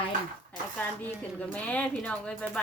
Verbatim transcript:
อาการดีขึ้นกับแม่พี่น้องเอ้ยบ๊ายบาย